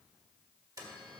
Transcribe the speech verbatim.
(no speech)